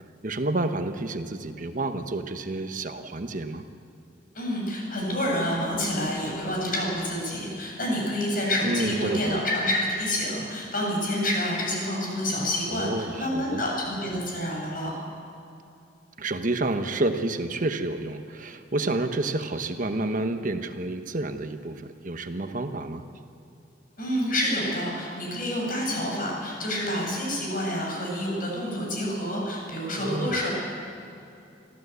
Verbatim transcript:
有什么办法能提醒自己别忘了做这些小环节吗？嗯，很多人啊，忙起来也会忘记照顾自己。那你可以在手机嗯，或电脑会的。上设提醒，帮你坚持啊这些放松的小习惯，哦，慢慢好的。的就会变得自然了。手机上设提醒确实有用，我想让这些好习惯慢慢变成一自然的一部分，有什么方法吗？嗯，是有的，你可以用搭桥法，就是把新习惯呀和已有的动作结合，比如说喝哦，水。